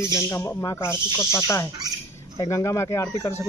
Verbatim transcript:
गंगा माँ का आरती को पता है, गंगा माँ की आरती कर सकते।